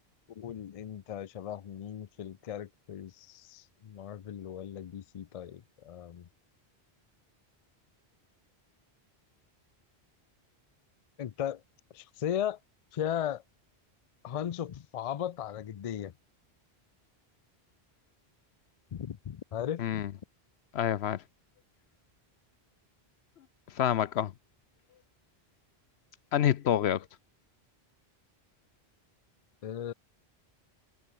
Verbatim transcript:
قول انت شبه مين في الكاركترز، مارفل ولا دي سي؟ طيب أم. انت شخصية فيها هانش اوف عبط على جدية، عارف؟ امم ايوه عارف. فاهمك اه. انهي الطاغي اكتر؟